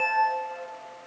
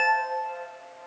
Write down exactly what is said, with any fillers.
(no speech)